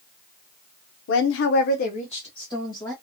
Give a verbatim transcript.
When, however, they reached Stone's